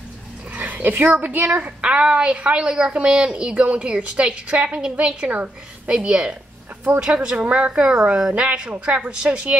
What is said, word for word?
If you're a beginner, I highly recommend you going to your state's trapping convention, or maybe a Fur Protectors of America or a National Trappers Association.